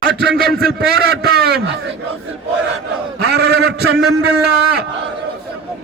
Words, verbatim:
action council പോരാട്ടം ആറര വർഷം മുമ്പുള്ള